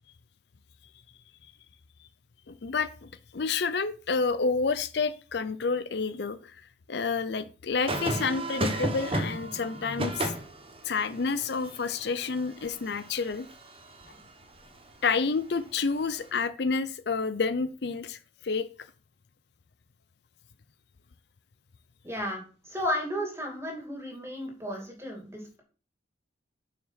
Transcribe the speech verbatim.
But we shouldn't uh, overstate control either. Uh, like life is unpredictable, and sometimes sadness or frustration is natural. Trying to choose happiness uh, then feels fake. Yeah. So I know someone who remained positive despite